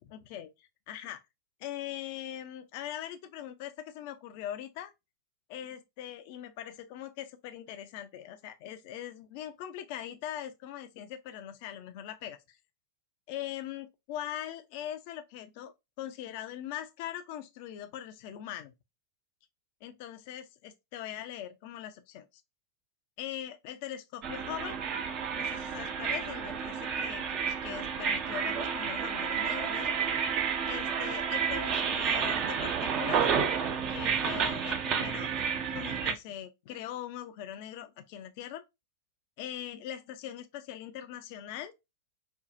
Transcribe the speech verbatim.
okey, ajá. Em, a ver, a ver, y te pregunto esta que se me ocurrió ahorita, este, y me pareció como que súper interesante. O sea, es es bien complicadita, es como de ciencia, pero no sé, a lo mejor la pegas. Em, ¿cuál es el objeto considerado el más caro construido por el ser humano? Entonces, es te voy a leer como las opciones. Eh, el telescopio Hubble, ese sí sabes cuál es, el el es el que que, pues, que permitió ver los primeros agujeros negros y eso. Este, el colisionador de partículas, que fue el primero con el que se creó un agujero negro aquí en la Tierra. Eh, la Estación Espacial Internacional,